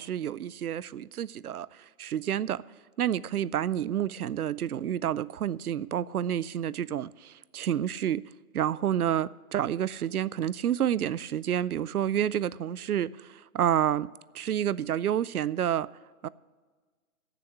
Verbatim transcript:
是有一些属于自己的时间的。那你可以把你目前的这种遇到的困境，包括内心的这种情绪，然后呢，找一个时间，可能轻松一点的时间，比如说约这个同事，呃，吃一个比较悠闲的